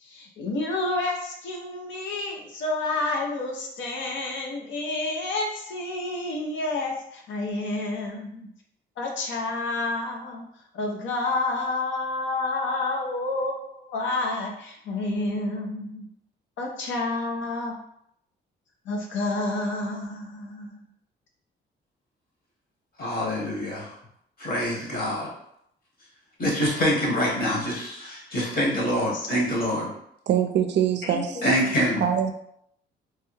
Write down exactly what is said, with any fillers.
You rescued me, so I will stand and sing. Yes, I am a child of God. Oh, I, I am a child of God. Hallelujah. Praise God. Let's just thank him right now. Just, just thank the Lord. Thank the Lord. Thank you, Jesus. Thank him.